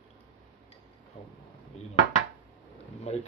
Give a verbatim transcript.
you know, American